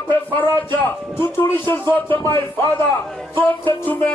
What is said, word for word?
faraja, tujulishe zote my Father, zote tume